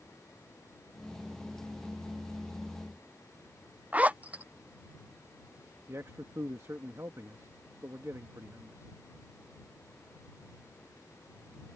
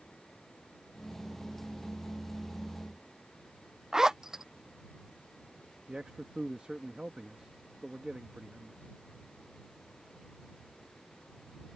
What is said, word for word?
The extra food is certainly helping us, but we're getting pretty hungry.